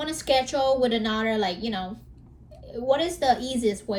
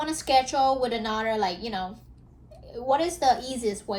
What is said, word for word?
want to schedule with another, like, you know, what is the easiest way